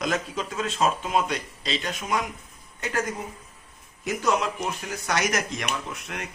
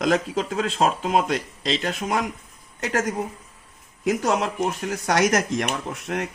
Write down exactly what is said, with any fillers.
তাহলে কি করতে পারি, শর্ত মতে এইটা সমান এটা দিব। কিন্তু আমার কোশ্চেনের চাহিদা কি, আমার কোশ্চেনে